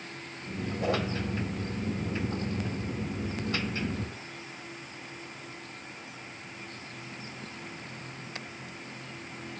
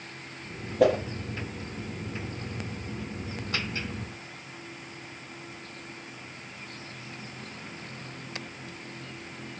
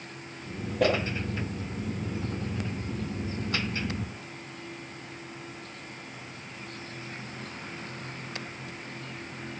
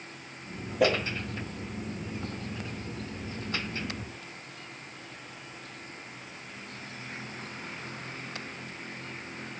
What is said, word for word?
(no speech)